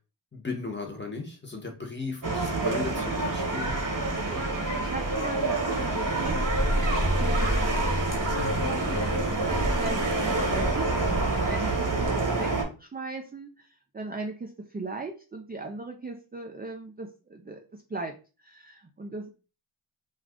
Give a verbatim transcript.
Bindung hat oder nicht. Also, der Brief und diese Bande zum Beispiel. Ich habe hier 'ne Kategorie wegschmeißen, dann eine Kiste vielleicht und die andere Kiste, ähm, das, äh, das bleibt. Und das